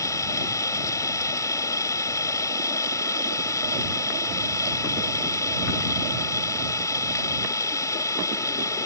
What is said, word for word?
(no speech)